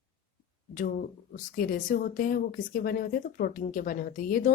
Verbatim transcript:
जो उसके रेशे होते हैं वो किसके बने होते हैं, तो प्रोटीन के बने होते हैं। ये दोनों